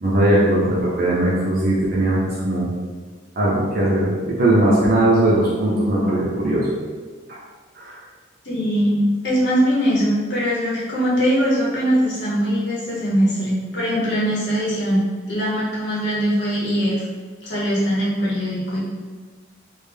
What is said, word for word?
No sabía que los F P R sí tenían pues como algo que hacer. Y pues más que nada eso de los puntos me parece curioso. Sí, es más bien eso, pero es lo que, como te digo, eso apenas está muy de este semestre. Por ejemplo, en esta edición, la marca más grande fue I F, salió hasta en el periódico.